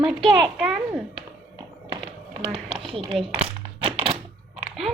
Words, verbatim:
มาแกะกันมาฉีกเลย